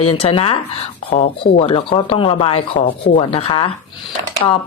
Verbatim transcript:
ยัญชนะขอขวดแล้วก็ต้องระบายขอขวดนะคะต่อ